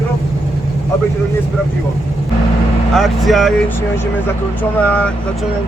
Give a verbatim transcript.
Oby się to nie sprawdziło. Akcja jęczmią ziemię zakończona. Zacząłem